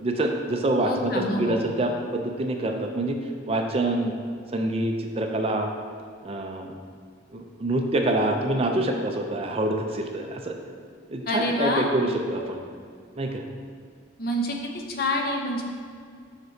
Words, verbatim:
ज्याचं जसं हो ना. वाचनाचा स्पीड हां. असेल त्या पद्धतीने करतात. म्हणजे वाचन, संगीत, चित्रकला, अ, नृत्यकला तुम्ही नाचू शकता स्वतः आवडत असेल तर. असं अरे छान काही-काही वाह! करू शकतो आपण. नाही का? म्हणजे किती छान आहे म्हणजे